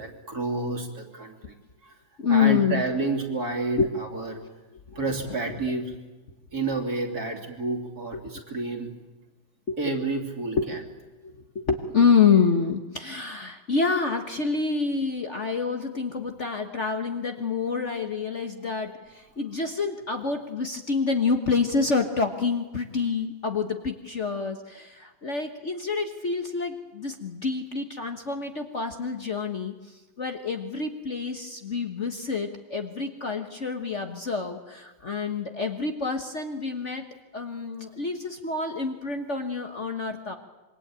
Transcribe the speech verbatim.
across the country. And Mm. travelings wide our perspectives in a way that book or screen every fool can. Mm. Yeah, actually, I also think about that traveling that more. I realize that it just isn't about visiting the new places or talking pretty about the pictures. Like, instead, it feels like this deeply transformative personal journey where every place we visit, every culture we observe, and every person we met um, leaves a small imprint on your on our thoughts.